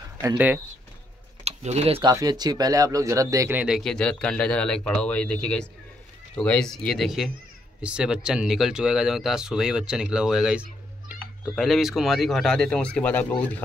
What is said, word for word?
अंडे, जो कि गाइस काफ़ी अच्छी। पहले आप लोग जरद देख रहे हैं, देखिए जरद का अंडा इधर अलग पड़ा हुआ है, ये देखिए गाइस। तो गाइस ये देखिए इससे बच्चा निकल चुका है, जो सुबह ही बच्चा निकला हुआ है गाइस। तो पहले भी इसको मादी को हटा देते हैं, उसके बाद आप लोगों को दिखा